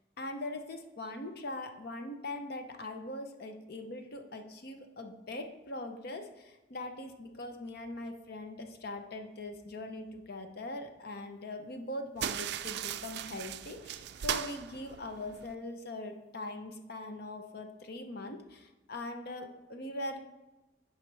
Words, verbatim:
And there is this one tra- one time that I was uh, able to achieve a bit progress. That is because me and my friend started this journey together, and uh, we both wanted to become healthy. So we give ourselves a time span of uh, three months, and uh, we were